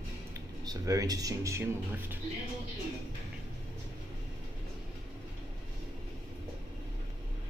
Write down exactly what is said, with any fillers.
It's a very interesting funeral lift.